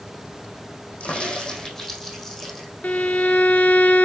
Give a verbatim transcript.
(no speech)